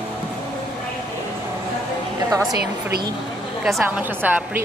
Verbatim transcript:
Ito kasi yung free. Kasama siya sa free